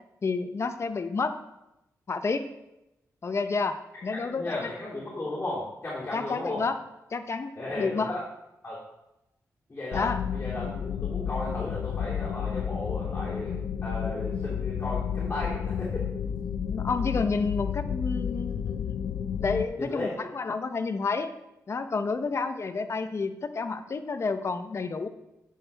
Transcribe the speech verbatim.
thì nó sẽ bị mất họa tiết. Ok chưa? Nếu đối với cái bị mất luôn đúng không? Chắc chắn bị mất, chắc chắn bị mất. Ừ. Như vậy là như vậy là tôi muốn coi thử là tôi phải mời cho bộ lại uh, xin coi cánh tay. Ông chỉ cần nhìn một cách để nói chung một thoáng qua là ông có thể nhìn thấy. Đó, còn đối với cái áo dài vẽ tay thì tất cả họa tiết nó đều còn đầy đủ.